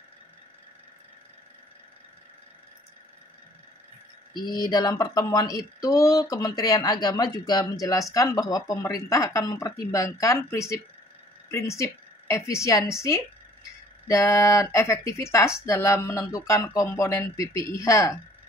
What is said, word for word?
Di dalam pertemuan itu, Kementerian Agama juga menjelaskan bahwa pemerintah akan mempertimbangkan prinsip-prinsip efisiensi dan efektivitas dalam menentukan komponen B P I H.